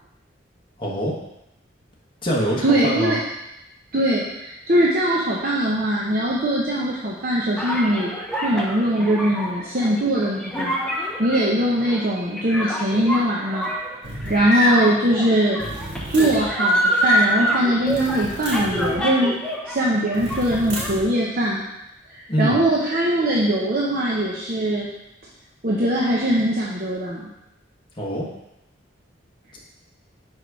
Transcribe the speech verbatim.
哦，酱油炒饭对，因为吗？对，就是酱油炒饭的话，你要做酱油炒饭，首先你不能用就是那种现做的那种，你得用那种就是前一天晚上，然后就是做好的饭，然后放在冰箱里放着，就是像别人说的那种隔夜饭。然嗯，后它用的油的话也是，我觉得还是很讲究的。哦，